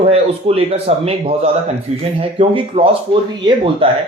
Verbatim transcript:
है उसको लेकर सब में बहुत ज्यादा कंफ्यूजन है, क्योंकि क्लॉज फोर भी ये बोलता है